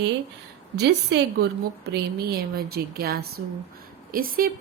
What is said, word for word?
जिससे गुरमुख प्रेमी एवं जिज्ञासु इसे